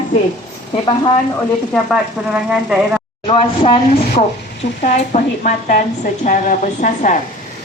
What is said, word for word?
Tebahan oleh Pejabat Penerangan Daerah luasan skop cukai perkhidmatan secara bersasar.